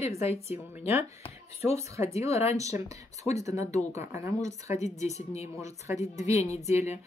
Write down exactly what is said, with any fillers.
зайти. У меня все всходило. Раньше всходит она долго. Она может сходить десять дней, может сходить две недели.